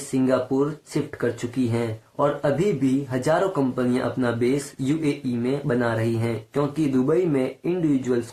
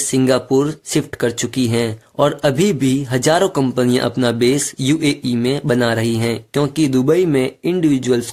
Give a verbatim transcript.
Singapore shift कर चुकी हैं और अभी भी हजारों कंपनियां अपना बेस यूएई में बना रही हैं, क्योंकि दुबई में इंडिविजुअल्स